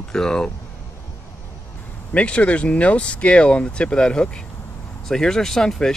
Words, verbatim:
Out. Make sure there's no scale on the tip of that hook. So here's our sunfish.